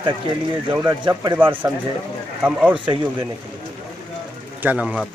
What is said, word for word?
तक के लिए जरूरत जब परिवार समझे हम और सहयोग देने के लिए। क्या नाम हुआ?